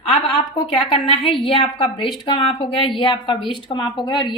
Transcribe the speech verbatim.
अब आपको क्या करना है, ये आपका ब्रेस्ट का माप हो गया, ये आपका वेस्ट का माप हो गया और ये